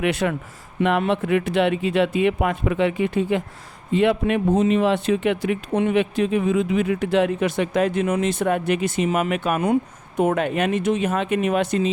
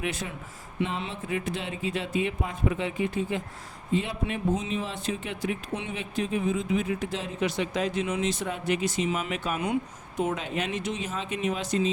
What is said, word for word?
प्रेषण नामक रिट जारी की जाती है, पांच प्रकार की, ठीक है। यह अपने भू निवासियों के अतिरिक्त उन व्यक्तियों के विरुद्ध भी रिट जारी कर सकता है जिन्होंने इस राज्य की सीमा में कानून तोड़ा है, यानी जो यहाँ के निवासी नहीं